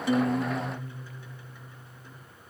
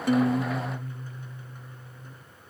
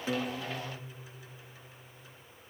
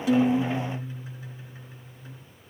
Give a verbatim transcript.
(no speech)